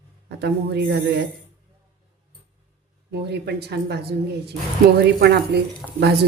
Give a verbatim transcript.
आता मोहरी घालूयात. मोहरी पण छान भाजून घ्यायची. मोहरी पण आपली भाजून